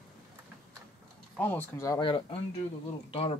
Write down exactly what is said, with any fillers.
almost comes out. I gotta undo the little daughter